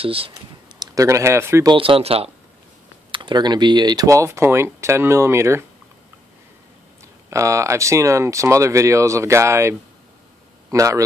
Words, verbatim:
they're going to have three bolts on top that are going to be a twelve point ten millimeter. Uh, I've seen on some other videos of a guy not really